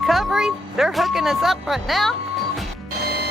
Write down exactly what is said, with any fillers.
recovery. They're hooking us up right now.